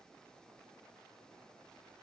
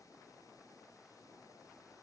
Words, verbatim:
(no speech)